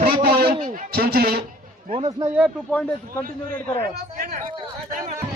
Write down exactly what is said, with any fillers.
three point Chinchli bonus नहीं है two point continue red करा